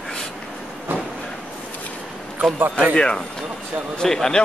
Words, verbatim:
Combattente. Andiamo. Sì, andiamo.